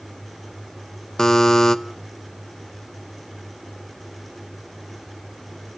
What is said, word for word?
(no speech)